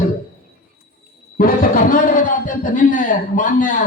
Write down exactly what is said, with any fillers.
ಇವತ್ತು ಕರ್ನಾಟಕದಾದ್ಯಂತ ನಿನ್ನೆ ಮಾನ್ಯ